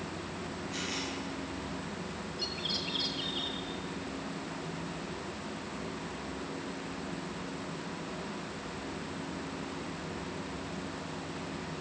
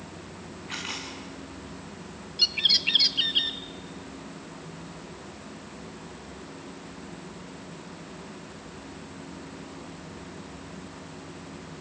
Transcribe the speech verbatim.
(no speech)